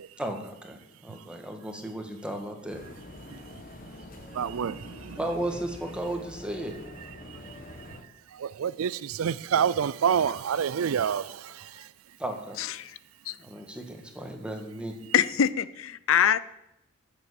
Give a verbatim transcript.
Oh, okay. I was like, I was gonna see what you thought about that. About what? About what Sister McCole just said. What, what did she say? I was on the phone. I didn't hear y'all. Oh, okay. I mean, she can explain better than me. I